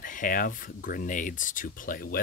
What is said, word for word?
have grenades to play with.